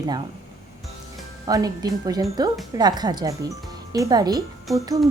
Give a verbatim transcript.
নাও, অনেক দিন পর্যন্ত রাখা যাবে। এবারে প্রথম